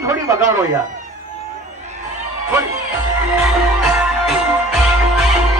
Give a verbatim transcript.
થોડી વગાડો યાર થોડી